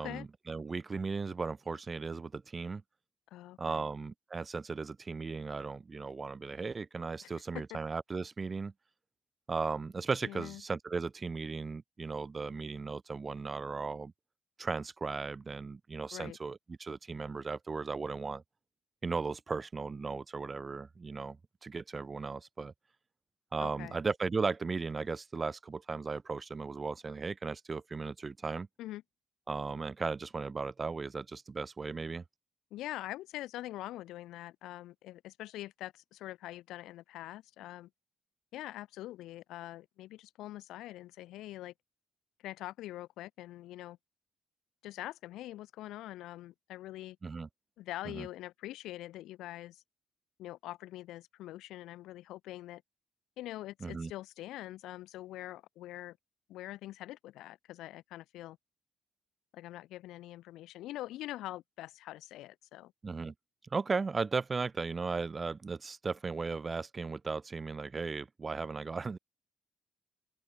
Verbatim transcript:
Okay. um, and then weekly meetings, but unfortunately, it is with the team. Okay. Um, and since it is a team meeting, I don't, you know, wanna be like, "Hey, can I steal some of your time after this meeting?" Um, especially Yeah. because since it is a team meeting, you know, the meeting notes and whatnot are all transcribed and, you know, sent Right. to each of the team members afterwards. I wouldn't want, you know, those personal notes or whatever, you know, to get to everyone else, but, um, I Okay. definitely do like the meeting. I guess the last couple times I approached them, it was well saying, "Hey, can I steal a few minutes of your time?" Mhm. Um, and kinda just went about it that way. Is that just the best way maybe? Yeah, I would say there's nothing wrong with doing that. Um, if, especially if that's sort of how you've done it in the past. Um, yeah, absolutely. Uh, maybe just pull them aside and say, "Hey, like, can I talk with you real quick?" And you know, just ask them, "Hey, what's going on? Um, I really Mhm, mhm, value and appreciated that you guys, you know, offered me this promotion, and I'm really hoping that, you know, it's it mhm. still stands. Um, so where where where are things headed with that? Because I, I kind of feel like I'm not given any information. You know, you know how best how to say it. So Mhm. Okay, I definitely like that, you know, I uh, that's definitely a way of asking without seeming like, "Hey, why haven't I gotten"